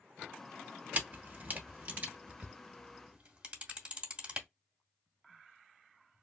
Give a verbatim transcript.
(no speech)